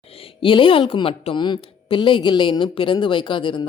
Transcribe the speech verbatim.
இளையாளுக்கு மட்டும் பிள்ளை கிள்ளைன்னு பிறந்து வைக்காதிருந்தான்.